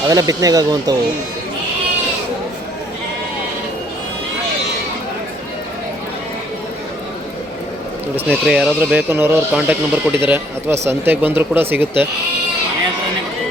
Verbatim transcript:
ಅವೆಲ್ಲ ಬಿತ್ತನೆಗೆ ಆಗುವಂಥವು. ನೋಡಿ ಸ್ನೇಹಿತರೆ, ಯಾರಾದರೂ ಬೇಕು ಅನ್ನೋರು ಅವ್ರ ಕಾಂಟ್ಯಾಕ್ಟ್ ನಂಬರ್ ಕೊಟ್ಟಿದ್ದಾರೆ, ಅಥವಾ ಸಂತೆಗೆ ಬಂದರೂ ಕೂಡ ಸಿಗುತ್ತೆ.